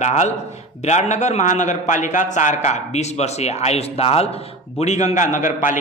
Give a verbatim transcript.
दाहाल, विराटनगर महानगरपालिका चार का बीस वर्षीय आयुष दाहाल, बुढीगंगा नगरपालिका